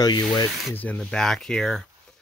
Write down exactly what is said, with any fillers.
Show you what is in the back here.